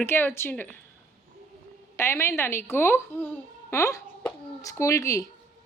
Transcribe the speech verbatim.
ఇక్కడికే వచ్చిండు. టైం అయిందా నీకు స్కూల్కి?